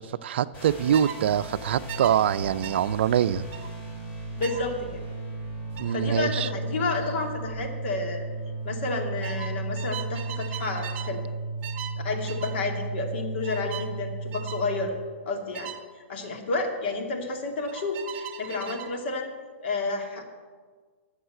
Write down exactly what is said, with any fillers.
فتحات بيوت، فتحات يعني عمرانية. بالضبط كده. فدي بقى ماشي. الفتحات، في بقى طبعًا فتحات آه، مثلًا آه، لو مثلًا فتحت فتحة في عادي شباك عادي بيبقى فيه enclosure عالي جدًا، شباك صغير قصدي يعني، عشان احتواء، يعني أنت مش حاسس إن أنت مكشوف، لكن لو عملت مثلًا آآ ح